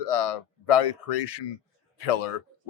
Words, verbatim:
uh, value creation pillar